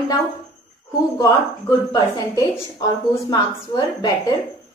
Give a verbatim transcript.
Find out who got good percentage or whose marks were better.